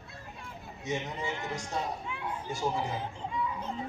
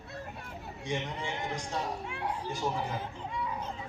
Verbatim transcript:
የመናይክ ደስታ የሰው መድኃኒት ነው።